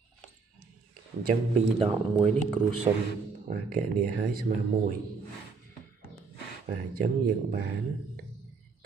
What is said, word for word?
chẳng bị đọ muối ní cru sôm và kẻ địa hái mà mùi và chẳng dựng bán